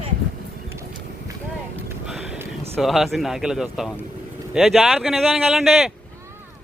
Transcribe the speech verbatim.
సుహాసిని నాకెలా చూస్తా ఉంది. ఏ జాగ్రత్తగా నిజానికి వెళ్ళండి.